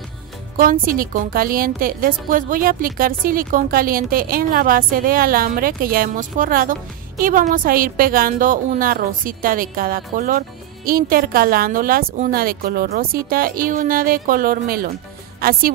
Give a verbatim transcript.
con silicón caliente. Después voy a aplicar silicón caliente en la base de alambre que ya hemos forrado y vamos a ir pegando una rosita de cada color, intercalándolas, una de color rosita y una de color melón. Así